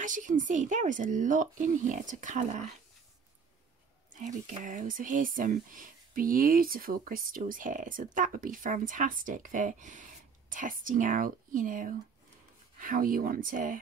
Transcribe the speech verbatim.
as you can see, there is a lot in here to colour. There we go. So here's some beautiful crystals here. So that would be fantastic for testing out, you know, how you want to